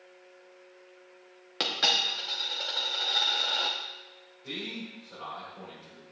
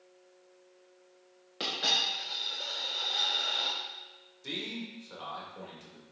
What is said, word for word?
"See," said I, pointing to the